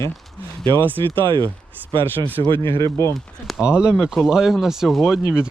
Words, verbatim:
Я вас вітаю з першим сьогодні грибом. Але Миколаївна сьогодні від